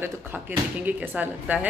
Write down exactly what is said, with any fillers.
तो खा के देखेंगे कैसा लगता है।